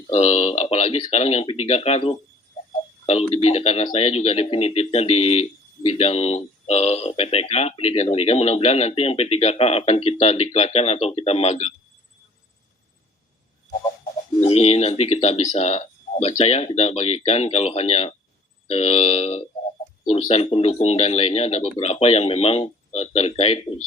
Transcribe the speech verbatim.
Uh, apalagi sekarang yang P tiga K tuh, kalau di bidang, karena saya juga definitifnya di bidang uh, P T K, pendidikan pendidikan, mudah-mudahan nanti yang P tiga K akan kita diklatkan atau kita magang. Ini nanti kita bisa baca ya, kita bagikan. Kalau hanya uh, urusan pendukung dan lainnya, ada beberapa yang memang uh, terkait urusan